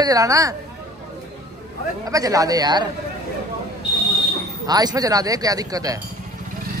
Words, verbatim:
चलाना। अबे चला दे यार। हाँ इसमें चला दे, क्या दिक्कत है।